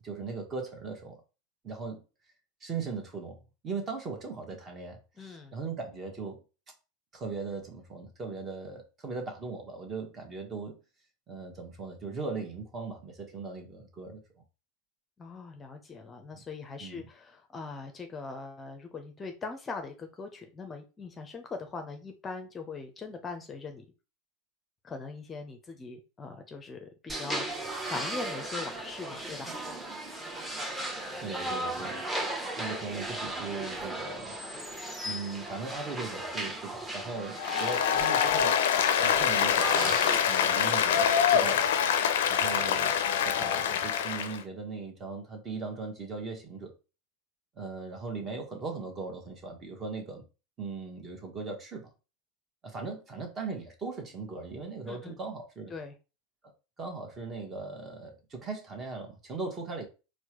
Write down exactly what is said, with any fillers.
就是那个歌词的时候，然后深深的触动，因为当时我正好在谈恋爱，嗯，然后那种感觉就特别的怎么说呢？特别的特别的打动我吧，我就感觉都，呃，怎么说呢？就热泪盈眶吧。每次听到那个歌的时候。哦，了解了。那所以还是，嗯呃，这个如果你对当下的一个歌曲那么印象深刻的话呢，一般就会真的伴随着你，可能一些你自己呃，就是比较怀念的一些往事嘛，对吧？对对对，那个时候不只是这个，嗯，反正阿杜这首是是吧，然后除了阿杜之后，呃，后面那首呃，林俊杰之类的，然后的话，我是听林俊杰的那一张，他第一张专辑叫《月行者》，呃，然后里面有很多很多歌我都很喜欢，比如说那个，嗯，有一首歌叫《翅膀》，呃，反正反正但是也都是情歌，因为那个时候正嗯嗯，刚好是，对。刚刚好是那个就开始谈恋爱了嘛，情窦初开了